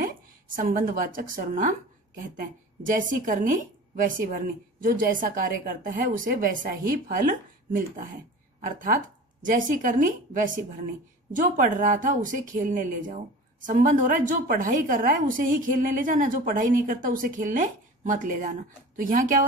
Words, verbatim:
संबंधवाचक सर्वनाम कहते हैं। जैसी करनी वैसी भरनी, जो जैसा कार्य करता है उसे वैसा ही फल मिलता है। अर्थात जैसी करनी वैसी भरनी, जो पढ़ रहा था उसे खेलने ले जाओ। संबंध हो रहा है जो पढ़ाई कर रहा है उसे ही खेलने ले जाना, जो पढ़ाई नहीं करता उसे खेलने मत ले जाना। तो यहाँ क्या